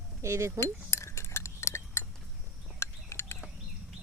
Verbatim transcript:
এই দেখুন